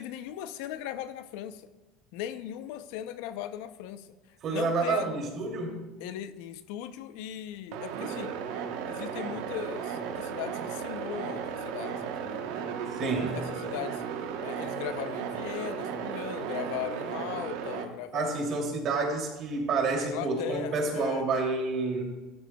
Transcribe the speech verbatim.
nenhuma cena gravada na França. Nenhuma cena gravada na França. Foi não gravada em estúdio? Ele em estúdio e... É porque assim, existem muitas cidades que simulam outras cidades. Sim. Essas cidades, eles gravaram em Viena, São gravaram em Malta. Gravaram... Assim, são cidades que parecem, pô, como o pessoal vai em...